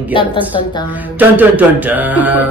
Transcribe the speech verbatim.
Dun dun dun dun. Dun dun dun dun.